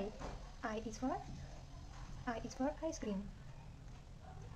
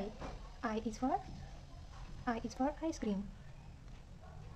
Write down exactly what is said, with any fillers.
I is for I is for ice cream.